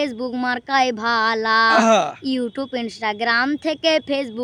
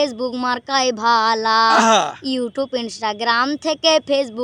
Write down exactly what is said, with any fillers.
Facebook মার্কায় ভালা, YouTube Instagram থেকে ফেসবুক